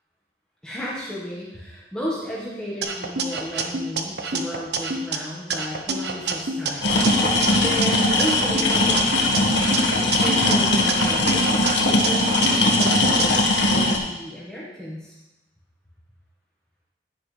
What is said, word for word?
Actually, most educated people already knew the world was round by Columbus's time. Their reasoning was essentially correct, even if they didn't think so as the Americans.